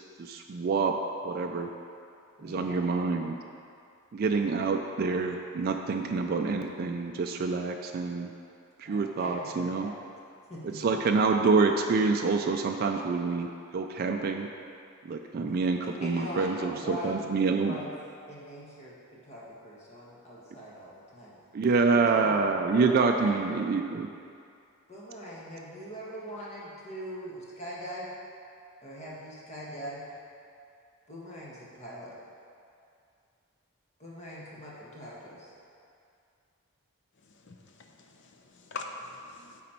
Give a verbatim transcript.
to swap whatever is on your mind. Getting out there, not thinking about anything, just relaxing, pure thoughts, you know? It's like an outdoor experience also sometimes when we go camping, like uh, me and a couple of my friends, or sometimes me I'm alone. a an nature photographer, so I'm outside all the time. Yeah, you got me. Boomerang, have you ever wanted to skydive? Or have you skydived? Boomerang's a pilot. Boomerang, come up and talk to us.